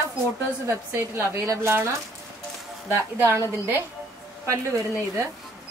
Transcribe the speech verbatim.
Photos വെബ്സൈറ്റിൽ available ആണ്. ഇതാണ് ഇതിന്റെ പല്ല് വരുന്ന. ഇത്